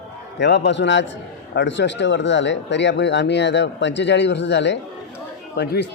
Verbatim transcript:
तेव्हापासून आज अडुसष्ट वर्ष झाले, तरी आपण आम्ही आता पंचेचाळीस वर्ष झाले पंचवीस